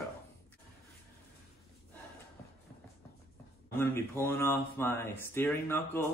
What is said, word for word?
I'm gonna be pulling off my steering knuckle.